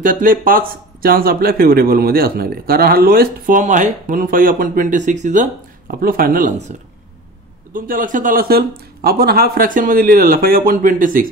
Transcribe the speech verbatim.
त्यातले पाच चान्स आपल्या फेवरेबल मध्ये असणार आहे, कारण हा लोएस्ट फॉर्म आहे म्हणून five upon twenty six is आपलं फायनल आन्सर. तुमच्या लक्षात आलं असेल आपण हा फ्रॅक्शन मध्ये लिहिलेला फाईव्ह अपॉन ट्वेंटी सिक्स